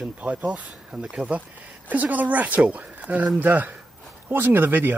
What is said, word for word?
pipe off and the cover because I got a rattle, and uh, I wasn't going to video